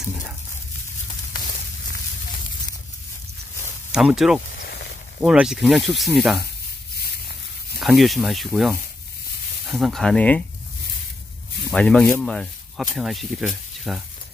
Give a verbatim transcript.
있습니다. 아무쪼록 오늘 날씨 굉장히 춥습니다. 감기 조심하시고요. 항상 간에 마지막 연말 화평하시기를 제가